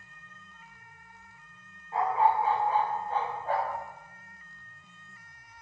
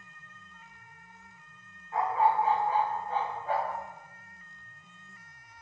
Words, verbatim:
(no speech)